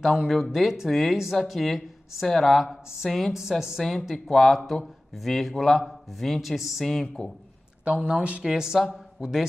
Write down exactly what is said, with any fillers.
Então, o meu D três aqui será cento e sessenta e quatro vírgula vinte e cinco. Então, não esqueça, o D